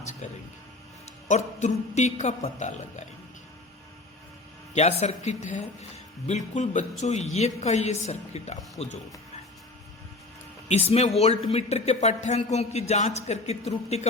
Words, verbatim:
करेंगे और त्रुटि का पता लगाएंगे। क्या सर्किट है? बिल्कुल बच्चों, ये का ये सर्किट आपको जोड़ना है। इसमें वोल्ट मीटर के पाठ्यांकों की जांच करके त्रुटि का